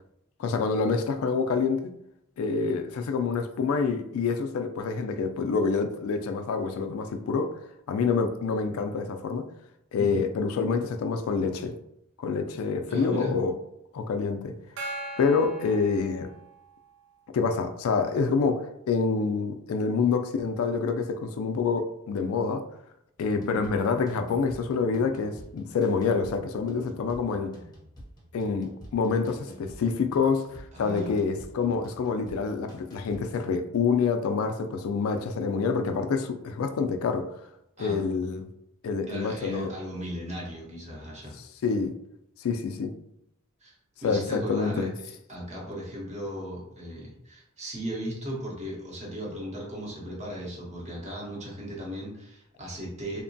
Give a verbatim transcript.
O sea, cuando lo mezclas con agua caliente, eh, se hace como una espuma y, y eso se le- pues hay gente que pues, luego ya le echa más agua y se lo toma así puro. A mí no me, no me encanta de esa forma, eh, pero usualmente se toma con leche, con leche frío o, Ya. o- o caliente. Pero, eh, ¿qué pasa? O sea, es como en, en el mundo occidental yo creo que se consume un poco de moda, eh, pero en verdad en Japón esto es una bebida que es ceremonial, o sea, que solamente se toma como en en momentos específicos, o sea, de que es como, es como literal, la, la gente se reúne a tomarse pues un matcha ceremonial, porque aparte es, es bastante caro Ajá. el, el, el Claro, matcha, es algo ¿no? milenario quizás allá. Sí, sí, sí, sí, o Me sea, hiciste acordar, exactamente. eh, acá por ejemplo, eh, sí he visto porque, o sea, te iba a preguntar cómo se prepara eso, porque acá mucha gente también hace té